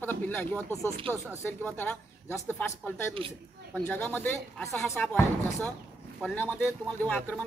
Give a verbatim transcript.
पिल्ला आहे किंवा तो स्वस्त असेल किंवा त्याला जास्त फास्ट पळता येत नसेल, पण जगामध्ये असा हा साप आहे जसं पळण्यामध्ये तुम्हाला जेव्हा आक्रमण